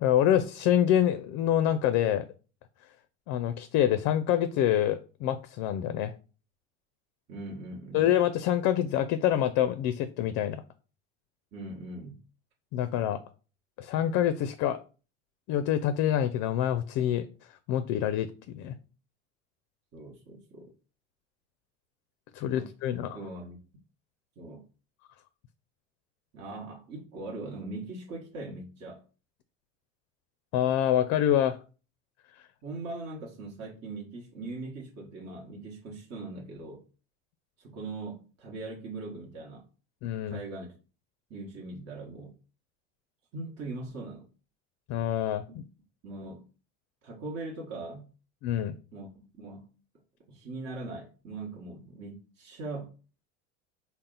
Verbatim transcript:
あ、俺は宣言の中で、あの、規定でさんかげつマックスなんだよね。うんうんそれでまたさんかげつ空けたらまたリセットみたいな。うんうん。だから、さんかげつしか予定立てれないけど、お前は普通にもっといられるっていうね。そうそうそう。それ強いな。あとは、そう。ああ、一個あるわ。なんかメキシコ行きたいよ、めっちゃ。ああ、わかるわ。本場のなんかその最近メキシコ、ニューメキシコってまあメキシコの首都なんだけど、そこの食べ歩きブログみたいなうん。海外の YouTube 見てたらもう、本当にうまそうなの。ああ、もう、タコベルとか、うん。もう、もう、気にならない。もうなんかもう、めっちゃ